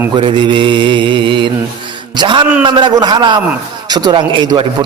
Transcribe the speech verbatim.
করে দিবেন। জাহান্নামের আগুন হারাম, সুতরাং এই দোয়াটি